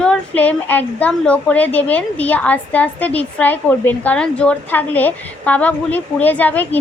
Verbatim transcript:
জোর ফ্লেম একদম লো করে দেবেন, দিয়ে আস্তে আস্তে ডিপ ফ্রাই করবেন, কারণ জোর থাকলে কাবাবগুলি পুড়ে যাবে।